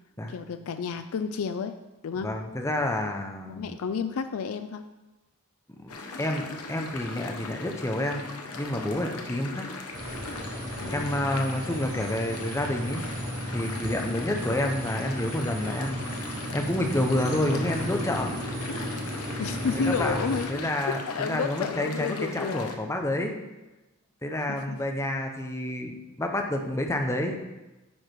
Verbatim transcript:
Dạ. Kiểu, được cả nhà cưng chiều ấy, đúng không? Vâng, thực ra là Mẹ có nghiêm khắc với em không? em em thì mẹ thì lại rất chiều em, nhưng mà bố lại cực kỳ nghiêm khắc. Em, ơ, nói chung là kể về về gia đình ấy, thì kỷ niệm lớn nhất của em là em nhớ một lần là em em cũng nghịch ngợm vừa thôi, bố mẹ em đốt chợ. Thì các bạn Ôi, thế là thế là nó mất cái cái mất cái chõng của của bác đấy. Thế là về nhà thì bác bắt được mấy thằng đấy,